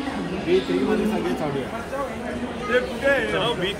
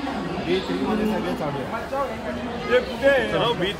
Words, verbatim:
बी three मध्ये सगळे चालू आहे.